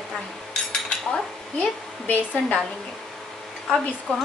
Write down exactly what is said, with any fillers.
है। और ये बेसन डालेंगे। अब इसको हम